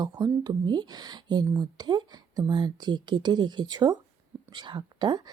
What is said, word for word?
তখন তুমি এর মধ্যে তোমার যে কেটে রেখেছো শাকটা